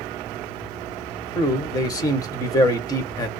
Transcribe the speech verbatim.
True, they seemed to be very deep and